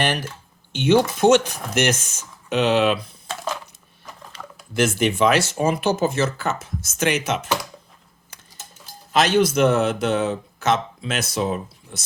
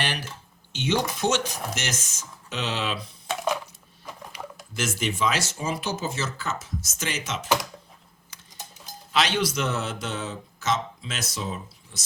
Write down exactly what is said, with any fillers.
and you put this uh, this device on top of your cup, straight up. I use the the cup Meso